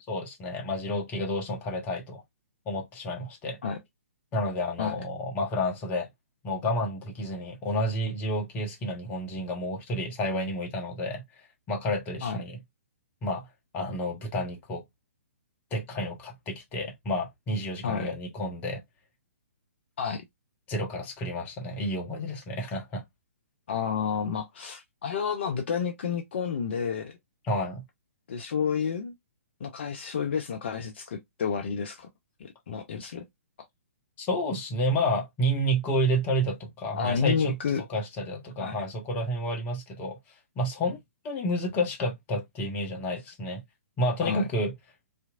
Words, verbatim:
そうですね、まあ、二郎系がどうしても食べたいと思ってしまいまして、はい。なので、あはい。のまあ、フランスでもう我慢できずに、同じ二郎系好きな日本人がもう一人幸いにもいたので、まあ、彼と一緒はい。に、まあ、あの豚肉をでっかいのを買ってきて、まあ、にじゅうよじかんぐらいはい。煮込んで、はい。ゼロから作りましたね。いい思い出ですね。ああ、まあ、あれはまあ豚肉煮込んで、はで、醤油の返し、醤油ベースの返し作って終わりですか？えの、要する。そうですね。まあ、ニンニクを入れたりだとか、まあ、あ、ニン野菜ちょっと溶ニク。かしたりだとか、はい、はい。そこら辺はありますけど、まあ、そんなに難しかったっていうイメージはないですね。まあ、とにかはい。く、